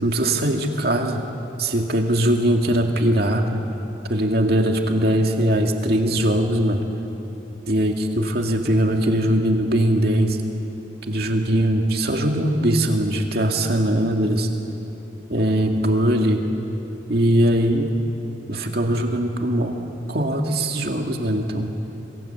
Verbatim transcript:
Não precisa sair de casa. Esse tempo os joguinhos que era pirata, tá ligado? Era tipo dez reais, três jogos, mano. E aí o que, que eu fazia? Eu pegava aquele joguinho do Ben dez, aquele joguinho de só jogar besta, mano, G T A San Andreas, é, Bully. E aí eu ficava jogando por mó cota esses jogos, mano. Então